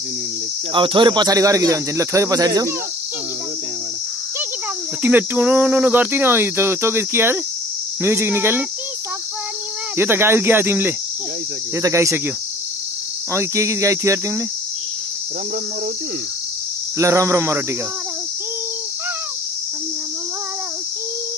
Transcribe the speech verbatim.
अब थोरै पछाडी गरेर गइदियो हुन्छ नि ल थोरै पछाडी जाऊ तिमीले टुनु नुनु गर्ति नि त तो के यार म्युजिक निकाल्ने यो त गायो क्या तिमीले यो त गाइसक्यो अघि के गीत गाइ थियो यार तिमीले रम रम मरौती ल रम रम मरौती गा